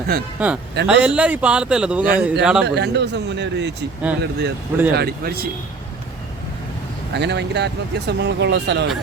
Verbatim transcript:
എല്ലാം ഈ പാലത്തല്ല രണ്ടു ദിവസം മുന്നേ ഒരു ചേച്ചി ഇവിടെ ചാടി മരിച്ചു. അങ്ങനെ ഭയങ്കര ആത്മഹത്യാ ശ്രമങ്ങളൊക്കെ ഉള്ള സ്ഥലമാണ്.